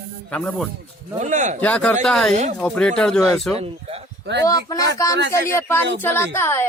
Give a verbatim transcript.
सामने बोल। क्या करता है ये ऑपरेटर जो है सो? वो अपना काम के लिए पानी चलाता है।